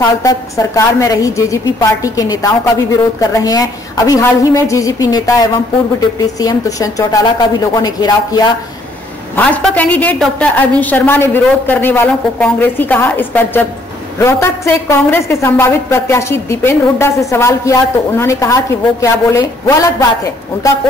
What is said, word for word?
साल तक सरकार में रही जेजेपी पार्टी के नेताओं का भी विरोध कर रहे हैं। अभी हाल ही में जेजेपी नेता एवं पूर्व डिप्टी सीएम दुष्यंत चौटाला का भी लोगों ने घेराव किया। भाजपा कैंडिडेट डॉक्टर अरविंद शर्मा ने विरोध करने वालों को कांग्रेसी कहा। इस पर जब रोहतक से कांग्रेस के संभावित प्रत्याशी दीपेंद्र हुड्डा से सवाल किया तो उन्होंने कहा कि वो क्या बोले वो अलग बात है, उनका